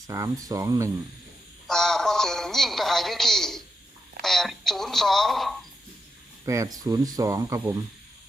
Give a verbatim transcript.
สามสองหนึ่งอ่าพอเสร็จยิ่งไปหาอยู่ที่แปดศูนย์สองแปดศูนย์สองครับผม